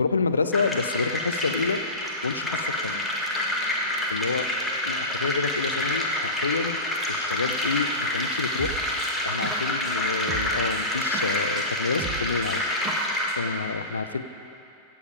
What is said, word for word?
بروح المدرسة بس بروح الحصة الأولى ومش الحصة التانية، اللي هو الحاجات دي بقى إيه حرفيا الشباب إيه ما كانوش بتروح، إحنا عارفين إن آه مفيش آه، تغييرات كلية معانا، إحنا عارفين